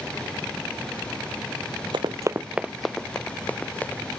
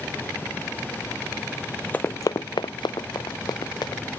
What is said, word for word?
(no speech)